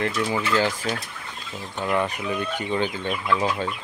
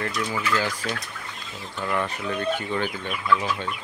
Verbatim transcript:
Ready মুরগি আছে, তো তারা আসলে বিক্রি করে দিলে ভালো হয়।